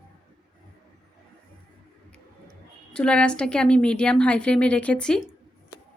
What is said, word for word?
চুলার আঁচটাকে আমি মিডিয়াম হাই ফ্লেমে রেখেছি।